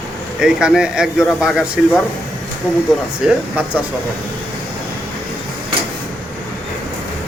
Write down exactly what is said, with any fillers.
এইখানে এক জোড়া বাঘার সিলভার কবুতর আছে বাচ্চা সহ।